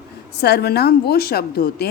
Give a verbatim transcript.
सर्वनाम वो शब्द होते हैं